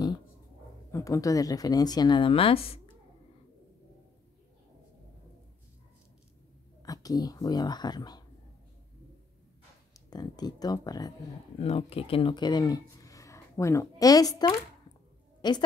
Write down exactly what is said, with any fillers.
¿sí? Un punto de referencia nada más. Aquí voy a bajarme tantito para no que, que no quede mi... Bueno, esta, esta